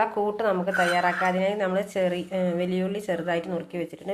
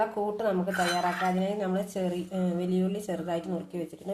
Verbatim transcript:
ആ കൂട്ട് നമുക്ക് തയ്യാറാക്കാം. അതിനായി നമ്മൾ ചെറിയ വലിയുള്ളി ചെറുതായിട്ട് നുറുക്കി വെച്ചിട്ടുണ്ട്.